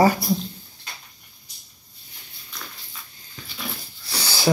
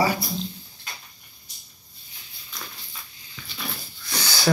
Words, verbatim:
quarto.